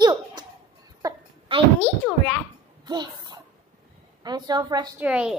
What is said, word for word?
cute. But I need to wrap this. I'm so frustrated.